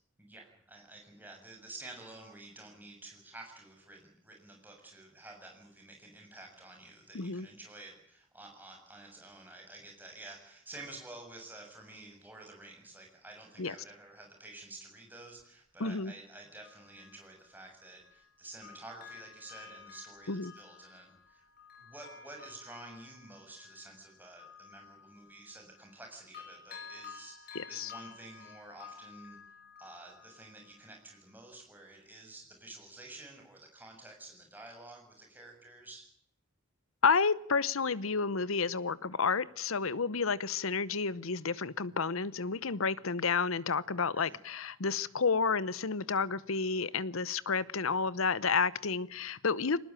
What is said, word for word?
Yeah, I I can yeah, the the standalone where you don't need to have to have written written the book to have that movie make an impact on you, that you can Mhm. enjoy it on on on its own, I I get that, yeah. Same as well with, uh, for me, Lord of the Rings, like, I don't think I would Yes. have ever had the patience to read those, but I Mhm. I I definitely enjoyed the fact that the cinematography, like you said, and the story that's Mhm. built, and, um, what what is drawing you most to the sense of, uh, a memorable movie? You said the complexity of it, but is is Yes. one thing more often, uh, the thing that you connect to the most, where it is the visualization or the context and the dialogue with the characters? I personally view a movie as a work of art, so it will be like a synergy of these different components, and we can break them down and talk about like the score and the cinematography and the script and all of that, the acting. But you